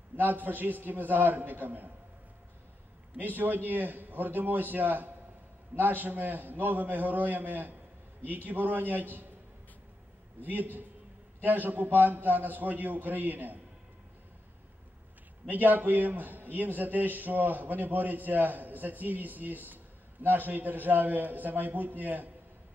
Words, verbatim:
над фашистськими загарбниками. Ми сьогодні гордимося нашими новими героями, які боронять від теж окупанта на сході України. Ми дякуємо їм за те, що вони борються за цілісність нашої держави, за майбутнє